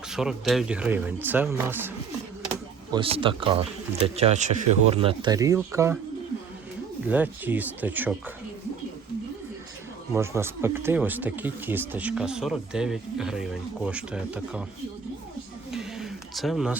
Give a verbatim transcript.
сорок дев'ять гривень. Це в нас ось така дитяча фігурна тарілка для тістечок. Можна спекти ось такі тістечка. сорок дев'ять гривень коштує така. Це в нас